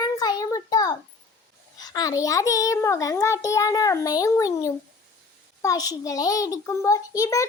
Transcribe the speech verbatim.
കൈമുട്ടോ? അറിയാതെ മുഖം കാട്ടിയാണ് അമ്മയും കുഞ്ഞും. പക്ഷികളെ ഇടിക്കുമ്പോൾ ഇവർ